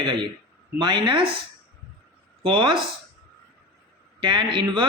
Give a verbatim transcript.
ये minus cos tan inverse